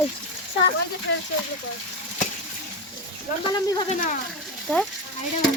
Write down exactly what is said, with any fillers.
লম্বা লম্বি হবে না,